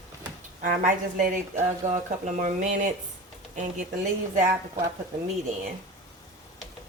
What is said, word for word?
I might just let it uh, go a couple of more minutes and get the leaves out before I put the meat in.